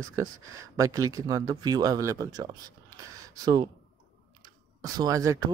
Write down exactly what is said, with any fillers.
discuss by clicking on the view available jobs. So so as I told